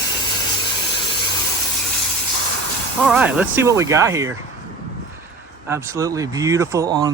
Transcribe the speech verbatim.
All right, let's see what we got here. Absolutely beautiful on